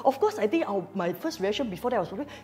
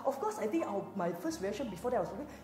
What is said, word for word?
Of course, I think our, my first reaction before that was,